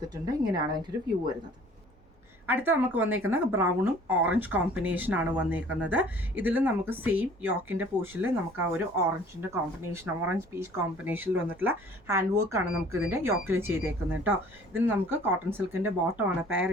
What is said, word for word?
കൊടുത്തിട്ടുണ്ട്. ഇങ്ങനെയാണ് അതിൻ്റെ ഒരു വ്യൂ വരുന്നത്. അടുത്ത നമുക്ക് വന്നേക്കുന്നത് ബ്രൗണും ഓറഞ്ച് കോമ്പിനേഷനാണ് വന്നേക്കുന്നത്. ഇതിൽ നമുക്ക് സെയിം യോക്കിൻ്റെ പോർഷനിൽ നമുക്ക് ആ ഒരു ഓറഞ്ചിൻ്റെ കോമ്പിനേഷൻ, ഓറഞ്ച് പീച്ച് കോമ്പിനേഷനിൽ വന്നിട്ടുള്ള ഹാൻഡ് വർക്കാണ് നമുക്ക് ഇതിൻ്റെ യോക്കിൽ ചെയ്തേക്കുന്നത് കേട്ടോ. ഇതിന് നമുക്ക് കോട്ടൺ സിൽക്കിൻ്റെ ബോട്ടമാണ് പെയർ